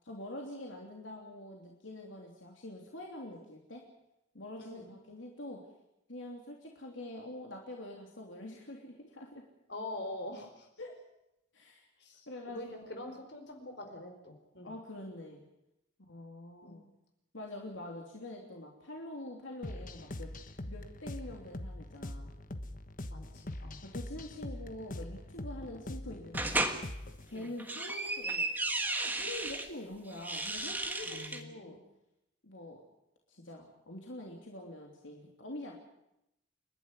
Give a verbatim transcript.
더 멀어지게 만든다고 느끼는 거는 진짜 확실히 소외감 느낄 때 멀어지는 것 같긴 해도 그냥 솔직하게 어, 나 빼고 여기 갔어 뭐 이런 식으로 얘기하면 어, 그래가지고 오히려 그런 소통 창구가 되네 또. 응. 아 그렇네. 어 응. 맞아. 그 맞아. 주변에 또 막 팔로우 팔로우 이런 거막 몇백 명 된 사람 있잖아. 많지. 어. 그 친한 친구 뭐 유튜브 하는 친구 있는데 걔는 팔로우가 뭐 이런 거야. 그래서 뭐 진짜 엄청난 유튜버면 진짜 껌이잖아.